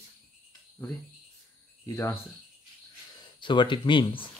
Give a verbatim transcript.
Okay, these are answers. So what it means,